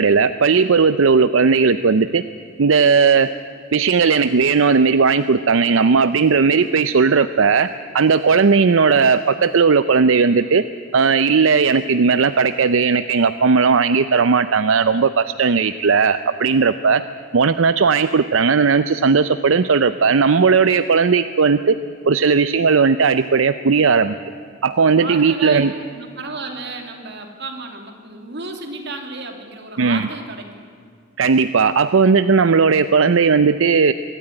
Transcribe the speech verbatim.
பள்ளி பருவத்துல உள்ள குழந்தைகளுக்கு வந்துட்டு இந்த விஷயங்கள் எனக்கு வேணும், அது மாரி வாங்கி கொடுத்தாங்க எங்க அம்மா அப்படின்ற மாரி போய் சொல்றப்ப அந்த குழந்தையினோட பக்கத்துல உள்ள குழந்தை வந்துட்டு ஆஹ் இல்ல எனக்கு இது மாதிரிலாம் கிடைக்காது, எனக்கு எங்க அப்பா அம்மா எல்லாம் வாங்கி தர மாட்டாங்க, ரொம்ப கஷ்டம் எங்க வீட்டுல அப்படின்றப்ப உனக்குனாச்சும் வாங்கி கொடுக்குறாங்க அதை நினைச்சு சந்தோஷப்படுன்னு சொல்றப்ப நம்மளுடைய குழந்தைக்கு வந்துட்டு ஒரு சில விஷயங்கள் வந்துட்டு அடிப்படையா புரிய ஆரம்பிக்கும். அப்போ வந்துட்டு வீட்டுல வாழ்க்கையில வந்து பரவாயில்ல, நம்ம அப்பா அம்மா நமக்கு இவ்ளோ செஞ்சுட்டாங்களே அப்படிங்கிற ஒரு ம் ஆறுதல் கிடைக்கும். கண்டிப்பா அப்போ வந்துட்டு நம்மளுடைய குழந்தை வந்துட்டு